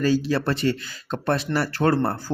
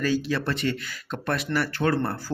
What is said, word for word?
લઈ ગયા પછી કપાસના છોડમાં